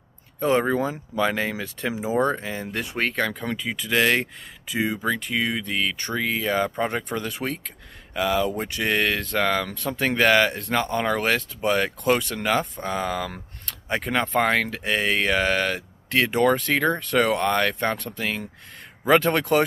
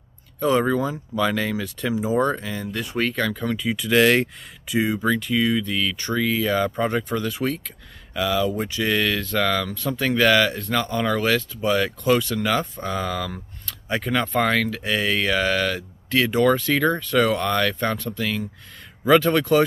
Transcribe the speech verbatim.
Hello everyone, my name is Tim Knorr, and this week I'm coming to you today to bring to you the tree uh, project for this week, uh, which is um, something that is not on our list but close enough. Um, I could not find a uh, Deodara cedar, so I found something relatively close